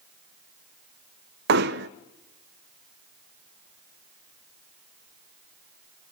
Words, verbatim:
(no speech)